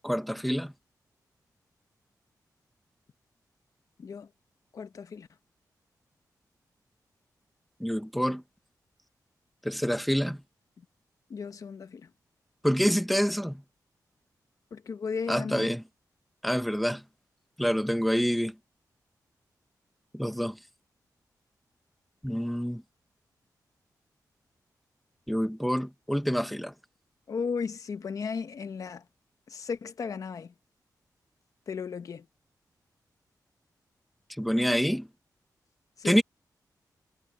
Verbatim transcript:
Cuarta fila. Yo, cuarta fila. Yo voy por tercera fila. Yo, segunda fila. ¿Por qué hiciste eso? Porque podía ir Ah, está ganando. bien. Ah, es verdad. Claro, tengo ahí los dos. Mm, yo voy por última fila. Uy, si ponía ahí en la sexta ganaba ahí. Te lo bloqueé. Si ponía ahí, Sí. tenía